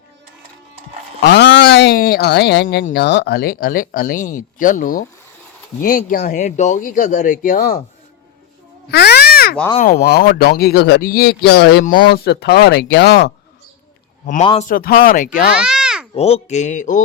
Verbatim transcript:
आए आए आए अले अले अले चलो। ये क्या है? डॉगी का घर है क्या? हाँ। वाह वाह डॉगी का घर। ये क्या है? मॉन्स्टर थार है क्या? मॉन्स्टर थार है क्या? हाँ। Okay okay.